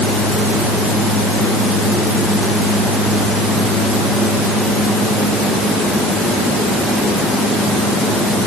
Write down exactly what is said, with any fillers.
(no speech)